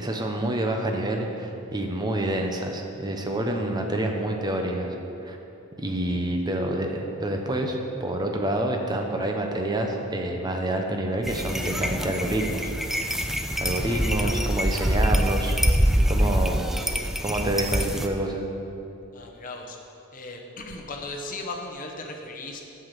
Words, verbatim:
Esas son muy de baja nivel y muy densas, eh, se vuelven materias muy teóricas. Y, pero, de, pero después, por otro lado, están por ahí materias eh, más de alto nivel que son directamente algoritmos. Algoritmos, cómo diseñarlos, cómo, cómo te dejan ese tipo de cosas. Ah, mirá vos. Eh, cuando decís bajo nivel te referís